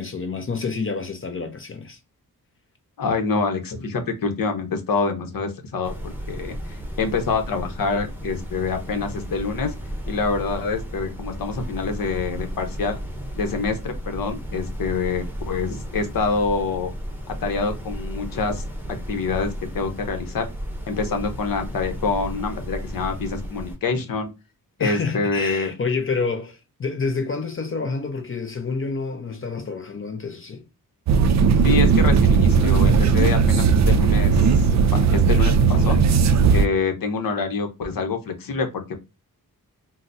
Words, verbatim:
eso demás. No sé si ya vas a estar de vacaciones. Ay, no, Alex, fíjate que últimamente he estado demasiado estresado porque he empezado a trabajar este, de apenas este lunes y la verdad, este, como estamos a finales de, de parcial, de semestre, perdón, este, pues he estado atareado con muchas actividades que tengo que realizar, empezando con, la, con una materia que se llama Business Communication. Este, Oye, pero ¿de- ¿desde cuándo estás trabajando? Porque según yo no, no estabas trabajando antes, ¿o sí? Sí, es que recién inicio, empecé apenas este lunes, pa- este lunes que pasó. Eh, tengo un horario pues algo flexible porque